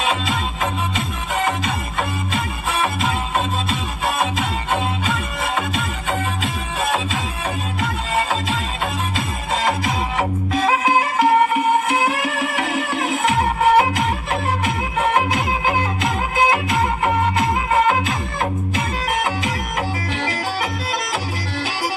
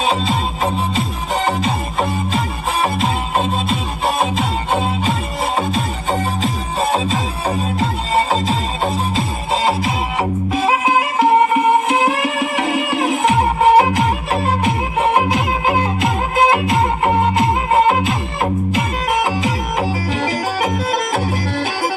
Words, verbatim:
(no speech)